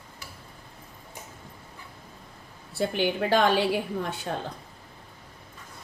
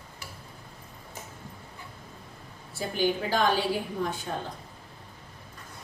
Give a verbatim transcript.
इसे प्लेट पे डाल लेंगे माशाल्लाह।